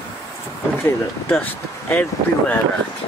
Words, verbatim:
You can see the dust everywhere.